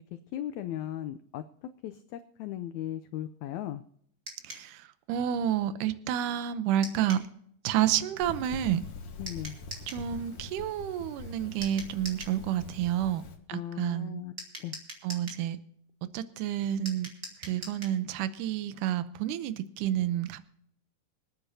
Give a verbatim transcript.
이렇게 키우려면 어떻게 시작하는 게 좋을까요? 어 일단 뭐랄까 자신감을 네네. 좀 키우는 게 좀 좋을 것 같아요. 약간 아 네. 어 이제 어쨌든 그거는 자기가 본인이 느끼는